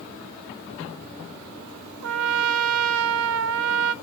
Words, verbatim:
(no speech)